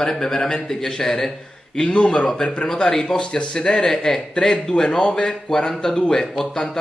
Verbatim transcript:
farebbe veramente piacere. Il numero per prenotare i posti a sedere è tre due nove quarantadue ottantanove